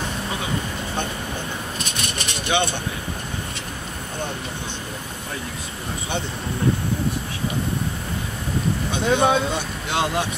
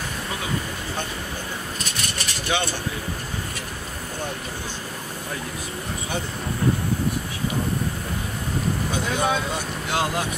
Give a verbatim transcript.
Hadi, hadi. Ya Allah. Allah razı Haydi bismillah. Hadi. Hadi ya Allah. Ya Allah.